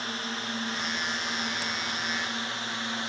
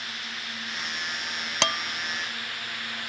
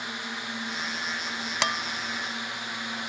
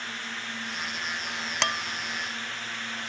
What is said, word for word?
(no speech)